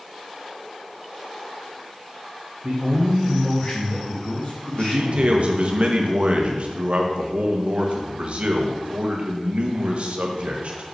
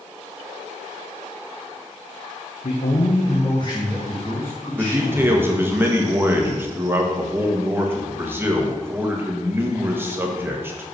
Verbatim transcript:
The details of his many voyages throughout the whole north of Brazil afforded him numerous subjects